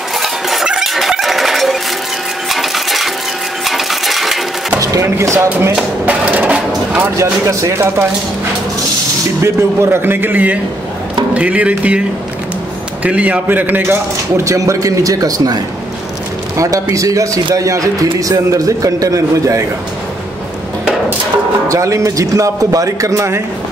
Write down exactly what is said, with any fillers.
Stand के साथ में आठ जाली का सेट आता है। डिब्बे पे ऊपर रखने के लिए थैली रहती है, थैली यहाँ पे रखने का और चैम्बर के नीचे कसना है। आटा पीसेगा सीधा यहाँ से थैली से अंदर से कंटेनर में जाएगा। जाली में जितना आपको बारीक करना है